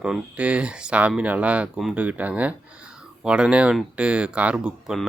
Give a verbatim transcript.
வந்துட்டு சாமி நல்லா கும்பிட்டுக்கிட்டாங்க. உடனே வந்துட்டு கார் புக் பண்ணோம்.